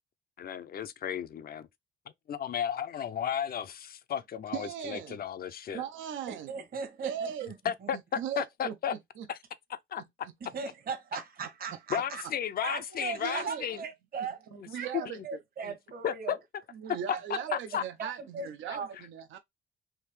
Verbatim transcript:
And then it's crazy, man. I don't know, man. I don't know why the fuck I'm always connected to all this shit. Man. Hey. Rothstein, Rothstein, Rothstein. We out of here. That's for real. Y'all, y'all making it hot in here. Y'all making it hot.